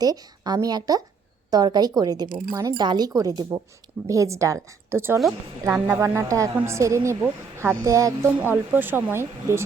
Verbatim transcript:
মুহূর্তে আমি একটা তরকারি করে দেব, মানে ডালই করে দেব, ভেজ ডাল। তো চলো রান্নাবান্নাটা এখন সেরে নেব। হাতে একদম অল্প সময়, বেশি